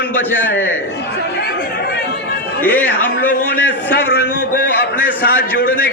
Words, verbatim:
बचा है। ये हम लोगों ने सब रंगों को अपने साथ जोड़ने